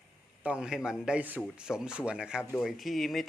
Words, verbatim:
ต้องให้มันได้สูตรสมส่วนนะครับโดยที่ไม่